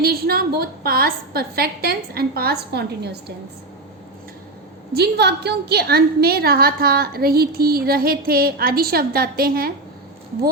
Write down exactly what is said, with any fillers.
definition of both past perfect tense and past continuous tense. जिन वाक्यों के अंत में रहा था, रही थी, रहे थे आदि शब्द आते हैं वो